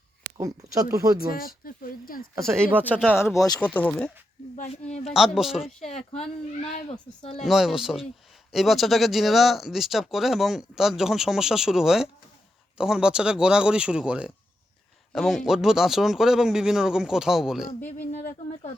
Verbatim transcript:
চাঁদপুর ফরিদগঞ্জ। আচ্ছা এই বাচ্চাটার বয়স কত হবে? আট বছর, এখন নয় বছর চলে। নয় বছর। এই বাচ্চাটাকে জিনেরা ডিস্টার্ব করে এবং তার যখন সমস্যা শুরু হয় তখন বাচ্চাটা গড়াগড়ি শুরু করে এবং অদ্ভুত আচরণ করে এবং বিভিন্ন রকম কথাও বলে। বিভিন্ন রকমের কথা